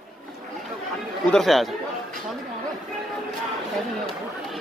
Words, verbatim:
उधर से आया